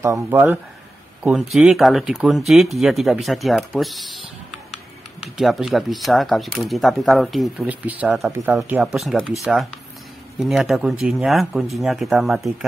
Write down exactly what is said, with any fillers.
tombol kunci. Kalau dikunci dia tidak bisa dihapus, dihapus nggak bisa kalau dikunci, tapi kalau ditulis bisa, tapi kalau dihapus nggak bisa. Ini ada kuncinya, kuncinya kita matikan.